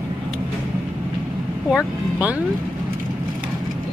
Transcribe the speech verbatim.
Pork bun.